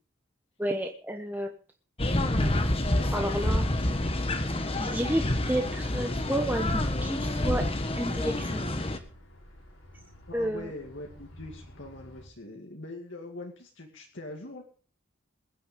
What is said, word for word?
Ouais, heu, alors là, je dirais peut-être soit One Piece, soit Hunter x Hunter. Ah Heu, ouais, ouais, les deux ils sont pas mal. Ouais, c'est... Mais le One Piece, tu tu- t'es à jour là?